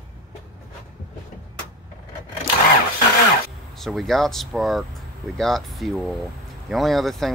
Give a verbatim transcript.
So we got spark, we got fuel. The only other thing